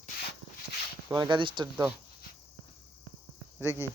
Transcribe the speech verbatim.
তোমার গাড়ি স্টার্ট দাও দেখি।